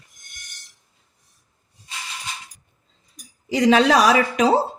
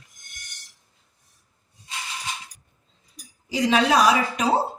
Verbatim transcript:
இது நல்லா ஆறட்டும்.